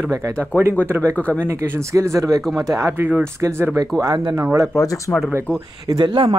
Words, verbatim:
ಇರಬೇಕು ಆಯಿತಾ. ಕೋಡಿಂಗ್ ಗೊತ್ತಿರಬೇಕು, ಕಮ್ಯುನಿಕೇಷನ್ ಸ್ಕಿಲ್ಸ್ ಇರಬೇಕು, ಮತ್ತು ಆಪ್ಟಿಟ್ಯೂಡ್ ಸ್ಕಿಲ್ಸ್ ಇರಬೇಕು, ಆ್ಯಂಡ್ ದೆನ್ ನಾನು ಒಳ್ಳೆ ಪ್ರಾಜೆಕ್ಟ್ಸ್ ಮಾಡಿರಬೇಕು. ಇದೆಲ್ಲ